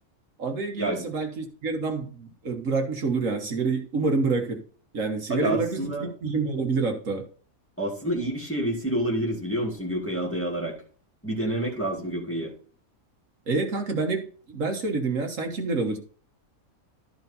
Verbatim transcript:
Adaya Ya gelirse belki sigaradan e, bırakmış olur yani. Sigarayı umarım bırakır. Yani aga sigarayı bırakırsa aslında çok üzümlü olabilir hatta. aslında iyi bir şeye vesile olabiliriz biliyor musun Gökay'ı adaya alarak. Bir denemek lazım Gökay'ı. E kanka ben hep ben söyledim ya. Sen kimleri alırsın?